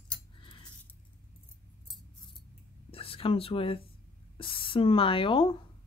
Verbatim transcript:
This comes with Smile.